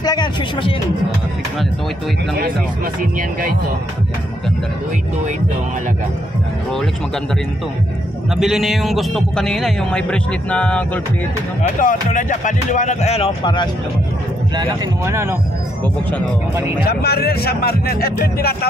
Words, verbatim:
Lang yan, Swiss machine. Uh, six machine, tuwid-tuwid lang okay, ito. Six machine yan guys, oh. Yan, maganda rin. Tuwid-tuwid to, ang halaga. Rolex, maganda rin to. Nabili na yung gusto ko kanina, yung may bracelet na gold plated, no? Ito, tulad dyan, paniliwanag, ayan, oh, para. Wala na, kinuha na, no? Bubuksan, oh. Submariner, submariner. Ito yung tinatawag